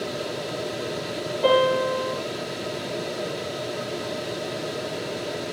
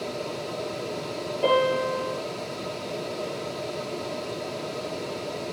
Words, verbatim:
(no speech)